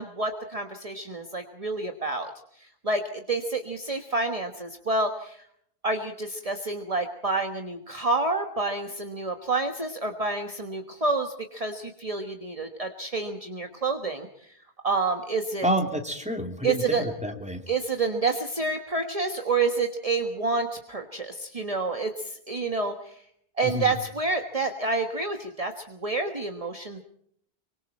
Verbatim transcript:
what the conversation is like really about. Like they say you say finances. Well, are you discussing like buying a new car, buying some new appliances, or buying some new clothes because you feel you need a, a change in your clothing? Um, is it Oh, that's true. I is didn't it think a of it that way. is it a necessary purchase or is it a want purchase? You know, it's you know, and Mhm. that's where that I agree with you. That's where the emotion